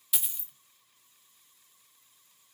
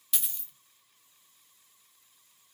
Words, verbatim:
(no speech)